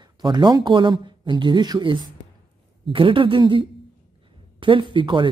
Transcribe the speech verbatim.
For long column, when the ratio is greater than the twelve, we call it